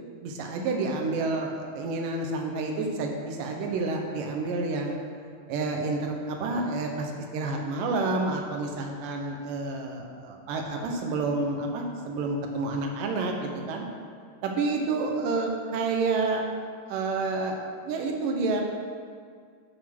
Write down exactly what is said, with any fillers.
bisa aja diambil keinginan santai itu bisa bisa aja dila diambil yang, eee, inter apa, eee, pas istirahat malam atau misalkan, eee, pa apa, sebelum apa, sebelum ketemu anak-anak gitu kan. Tapi itu, eee, kayak, eee, ya itu dia